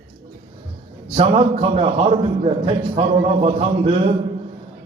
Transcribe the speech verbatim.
Çanakkale Harbi'nde tek parola vatandı,